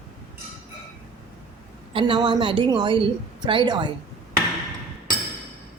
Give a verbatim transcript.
And now I'm adding oil, fried oil.